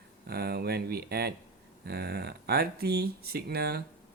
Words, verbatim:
uh, when we add uh, R T signal